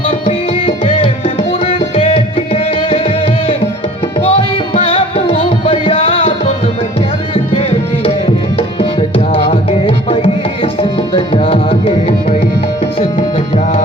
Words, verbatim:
जागे पई सिंध जागे पई सिंध जागे